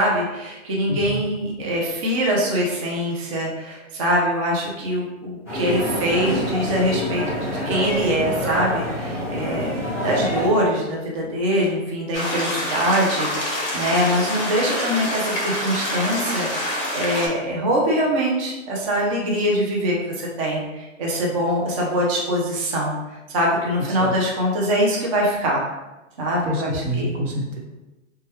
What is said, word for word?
sabe, que ninguém, eh, fira a sua essência, sabe. Eu acho que o o que ele fez diz a respeito de quem ele é, sabe. Eh, das dores da vida dele, enfim, da infelicidade, né, mas não deixa também que essa circunstância, eh, roube realmente essa alegria de viver que você tem, esse bom essa boa disposição, sabe, que no final das Certo. contas é isso que vai ficar, sabe. Com Eu acho certeza, que com certeza.